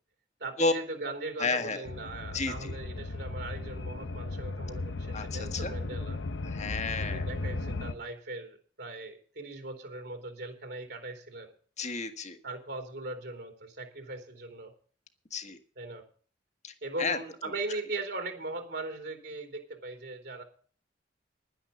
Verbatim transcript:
তা আপনি তো যেহেতু গান্ধীর কথা হ্যাঁ, হ্যাঁ। বললেন, আ জি, জি। তাহলে এটা শুনে আমার আরেকজন মহান মানুষের কথা মনে পড়ছে যে আচ্ছা, নেলসন আচ্ছা। ম্যান্ডেলা। যিনি হ্যাঁ। দেখা গেছে তার লাইফের প্রায় ত্রিশ বছরের মতো জেলখানায় কাটাইছিলেন। জি, জি। তার কজ গুলার জন্য, তার স্যাক্রিফাইস এর জন্য। জি। তাই না? এবং হ্যাঁ, তা তো আমরা এই অবশ্যই। ইতিহাসে অনেক মহৎ মানুষদেরকে দেখতে পাই যে যারা